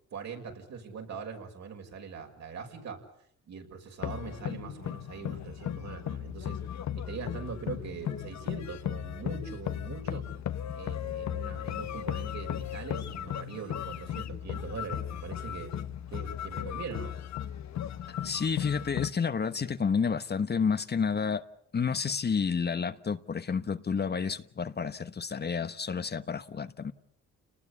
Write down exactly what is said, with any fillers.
cuarenta, trescientos cincuenta dólares más o menos me sale la, la gráfica y el procesador me sale más o menos ahí unos trescientos dólares. Entonces me estaría gastando creo que seiscientos, mucho, mucho, eh, en, una, en unos componentes digitales y pagaría unos cuatrocientos, quinientos dólares. Me parece que, que, que me conviene, ¿no? Sí, fíjate, es que la verdad sí te conviene bastante, más que nada. No sé si la laptop, por ejemplo, tú la vayas a ocupar para hacer tus tareas o solo sea para jugar también.